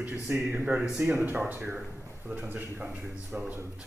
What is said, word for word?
which you see, you can barely see on the chart here for the transition countries relative